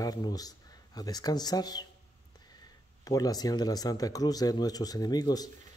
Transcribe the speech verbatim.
Dejarnos a descansar por la señal de la Santa Cruz de nuestros enemigos